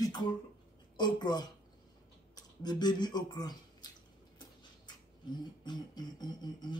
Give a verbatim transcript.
pickled okra, the baby okra. Mm, mm, mm, mm, mm, mm.